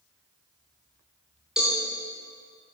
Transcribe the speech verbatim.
(no speech)